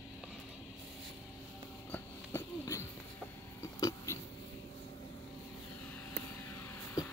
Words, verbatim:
(no speech)